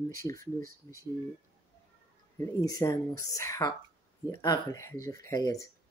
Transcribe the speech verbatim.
ماشي الفلوس، ماشي الانسان والصحه هي اغلى حاجه في الحياه.